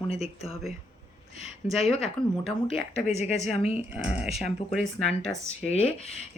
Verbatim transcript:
মনে দেখতে হবে। যাই হোক, এখন মোটামুটি একটা বেজে গেছে, আমি শ্যাম্পু করে স্নানটা সেরে